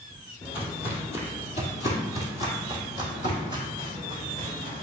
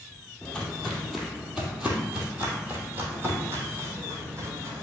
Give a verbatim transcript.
(no speech)